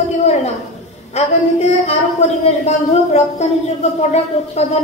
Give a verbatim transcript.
আগমীতে আরো পরিবেশ বান্ধব রপ্তানিযোগ্য প্রোডাক্ট উৎপাদন